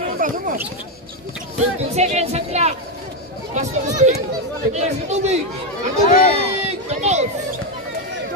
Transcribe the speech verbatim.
fifteen seconds ang clock. Mas na gusto. Ang bilis na tubig. Ang tubig! Tapos!